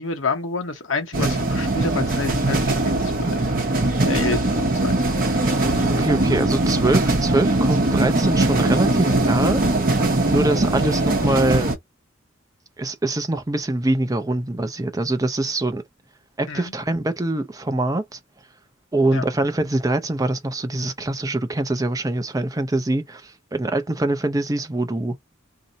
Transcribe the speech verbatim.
Nie wird warm geworden. Das Einzige, was ich überspielt habe, als Welt Okay, okay, also zwölf, zwölf kommt dreizehn schon relativ nah. Nur dass alles nochmal. Es, es ist noch ein bisschen weniger rundenbasiert. Also das ist so ein Active Time Battle Format. Und ja. Bei Final Fantasy dreizehn war das noch so dieses klassische, du kennst das ja wahrscheinlich aus Final Fantasy, bei den alten Final Fantasies, wo du